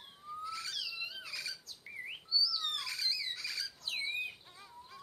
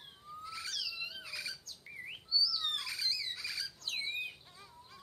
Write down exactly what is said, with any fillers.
(no speech)